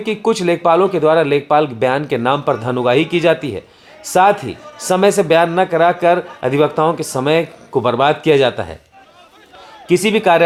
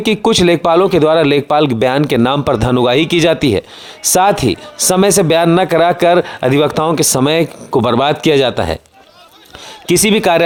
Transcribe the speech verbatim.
कि कुछ लेखपालों के द्वारा लेखपाल बयान के नाम पर धन उगाही की जाती है। साथ ही समय से बयान न कराकर अधिवक्ताओं के समय को बर्बाद किया जाता है। किसी भी कार्य